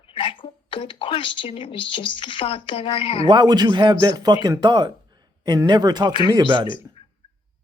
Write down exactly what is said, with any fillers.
That's a good question. It was just the thought that I had. Why would you have that fucking thought and never talk to me about it?